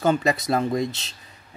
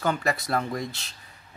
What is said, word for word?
complex language.